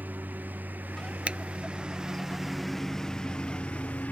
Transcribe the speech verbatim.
(no speech)